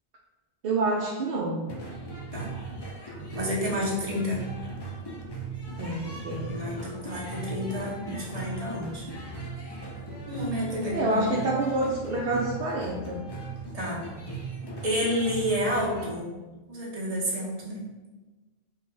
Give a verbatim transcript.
Eu acho que não. Tá. Mas ele tem mais de trinta? Tem, tem. Ah, então tá de trinta, uns quarenta anos. É, eu acho que ele tá com outros na casa dos quarenta. Tá. Ele é alto? Com certeza deve ser alto, né?